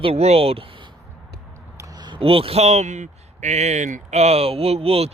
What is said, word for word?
the world will come and uh, will, will